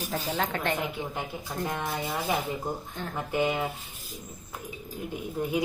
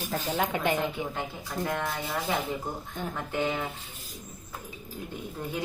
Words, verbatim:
ಊಟಕ್ಕೆಲ್ಲ ಕಡ್ಡಾಯ ಊಟಕ್ಕೆ ಕಡ್ಡಾಯವಾಗಿ ಆಗ್ಬೇಕು. ಮತ್ತೆ ಇದು